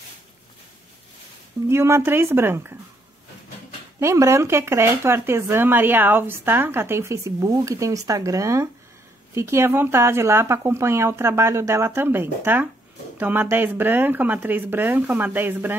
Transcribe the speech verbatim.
de uma três branca. Lembrando que é crédito artesã Maria Alves, tá? Ela tem o Facebook, tem o Instagram. Fiquem à vontade lá para acompanhar o trabalho dela também, tá? Então, uma dez branca, uma três branca, uma dez branca.